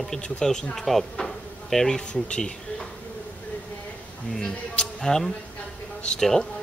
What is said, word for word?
In two thousand twelve, very fruity. Mm. Um, still.